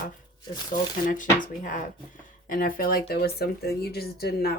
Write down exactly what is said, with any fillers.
off the soul connections we have. And I feel like there was something you just did not